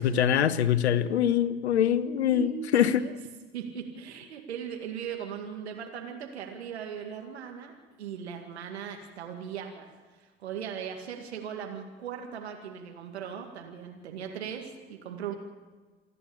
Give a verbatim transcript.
escucha nada, se escucha el uy, uy, uy. Sí. Él, él vive como en un departamento que arriba vive la hermana y la hermana está odiada. Odiada. Y ayer llegó la cuarta máquina que compró, también tenía tres y compró